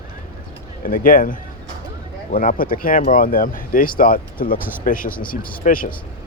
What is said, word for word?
And again, when I put the camera on them, they start to look suspicious and seem suspicious.